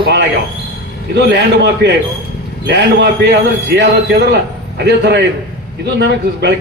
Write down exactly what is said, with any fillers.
ಭಾಳಾಗ್ಯಾವ. ಇದು land mafia. ಇದು land mafia ಅಂದ್ರೆ ಜಿಯಾದತ್ತಿ ಅದ್ರಲ್ಲ ಅದೇ ಥರ ಇದು. ಇದು ನನಗೆ ಬೆಳಕಿಗೆ